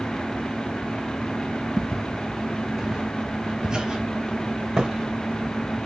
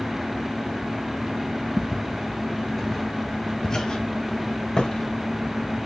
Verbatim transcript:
(no speech)